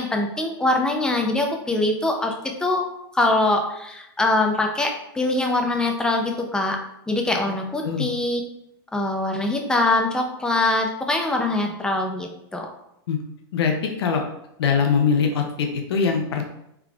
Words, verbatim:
penting warnanya. Jadi aku pilih itu outfit tuh kalau, mmm, pakai pilih yang warna netral gitu, Kak. Jadi kayak warna Mmm. putih, eee, warna hitam, coklat, pokoknya yang warna netral gitu. Mmm, berarti kalau dalam memilih outfit itu yang per